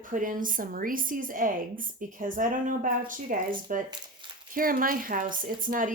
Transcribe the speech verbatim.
put in some Reese's eggs because I don't know about you guys, but here in my house, it's not